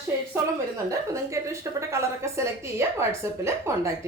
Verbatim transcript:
ഷെയ്ഡ്സോളം വരുന്നുണ്ട്. അപ്പോൾ നിങ്ങൾക്ക് ഏറ്റവും ഇഷ്ടപ്പെട്ട കളറൊക്കെ സെലക്ട് ചെയ്യുക, വാട്സപ്പിൽ കോൺടാക്ട് ചെയ്യുക.